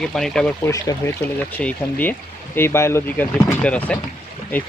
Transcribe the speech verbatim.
এই পানিটা আবার পরিষ্কার হয়ে চলে যাচ্ছে এইখান দিয়ে এই বায়োলজিক্যাল যে ফিল্টার আছে এই